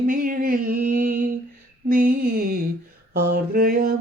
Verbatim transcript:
മിഴിൽ നീ ആർദ്രയ